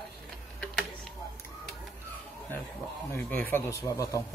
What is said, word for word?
No borrifador você vai botar um